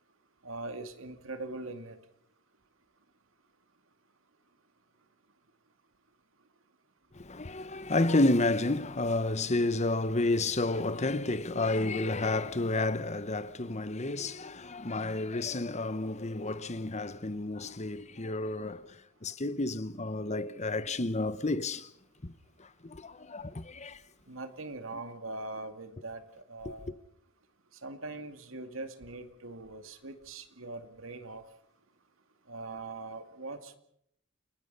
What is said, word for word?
uh, is incredible in it. I can imagine. Uh, she is always so authentic. I will have to add uh, that to my list. My recent uh, movie watching has been mostly pure escapism, uh, like uh, action uh, flicks. Nothing wrong uh, with that. Uh, sometimes you just need to switch your brain off. Uh, what's